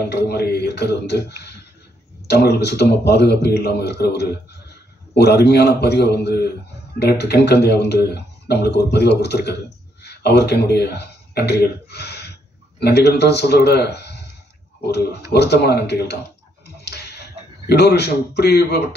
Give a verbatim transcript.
ன்றது மாதிரி இருக்கிறது வந்து தமிழர்களுக்கு சுத்தமாக பாதுகாப்பே இல்லாமல் இருக்கிற ஒரு ஒரு அருமையான பதிவை வந்து டைரக்டர் கென் கந்தையா வந்து நம்மளுக்கு ஒரு பதிவாக கொடுத்துருக்காரு. அவருக்கு என்னுடைய நன்றிகள். நன்றிகள்ன்றது சொல்கிறத விட ஒரு வருத்தமான நன்றிகள் தான். இன்னொரு விஷயம், இப்படிப்பட்ட